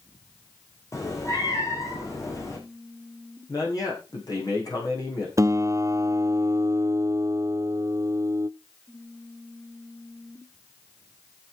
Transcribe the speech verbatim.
None yet, but they may come any minute.